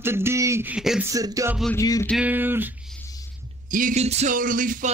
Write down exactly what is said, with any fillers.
the D, it's a W, dude. You could totally fuck